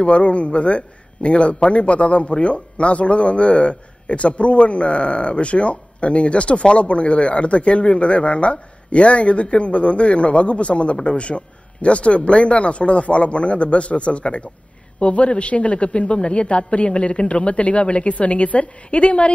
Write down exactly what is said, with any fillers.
வரும் என்பது நீங்கள் அது பண்ணி பார்த்தா தான் புரியும். நான் சொல்கிறது வந்து இட்ஸ் அ ப்ரூவன் விஷயம். நீங்கள் ஜஸ்ட்டு ஃபாலோ பண்ணுங்கள். இதில் அடுத்த கேள்வின்றதே வேண்டாம். ஏன் எதுக்கு என்பது வந்து என்னோட வகுப்பு சம்மந்தப்பட்ட விஷயம். ஜஸ்ட் பிளைண்டாக நான் சொல்கிறத ஃபாலோ பண்ணுங்கள், அந்த பெஸ்ட் ரிசல்ட்ஸ் கிடைக்கும். ஒவ்வொரு விஷயங்களுக்கு பின்பும் நிறைய தாத்பரியங்கள் இருக்குன்னு ரொம்ப தெளிவாக விளக்கி சொன்னீங்க சார். இதே மாதிரி